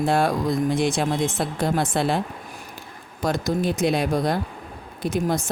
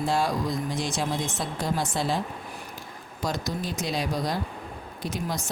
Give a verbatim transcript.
कांदा म्हणजे याच्यामध्ये सगळा मसाला परतून घेतलेला आहे बघा. किती मस्त